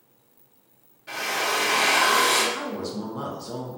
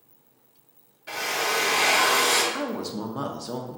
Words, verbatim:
How was my mother's on?